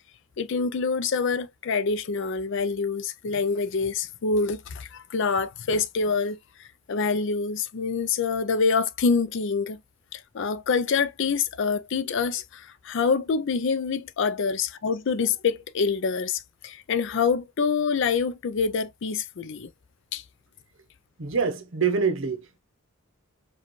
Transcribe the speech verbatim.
It includes our traditional values, languages, food, cloth, festival values, means uh, the way of thinking. Uh, culture teach, uh, teach us how to behave with others, how to respect elders, and how to live together peacefully. Yes, definitely.